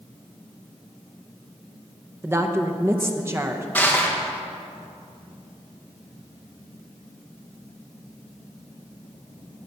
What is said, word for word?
The doctor admits the charge.